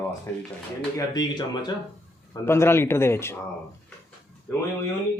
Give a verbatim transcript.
ਵਾਸਤੇ ਵੀ ਚਾਹੀਦਾ। ਯਾਨੀ ਕਿ ਅੱਧੀ ਇੱਕ ਚਮਚ ਪੰद्रह ਲੀਟਰ ਦੇ ਵਿੱਚ। ਹਾਂ ਇਉਂ ਇਉਂ ਨਹੀਂ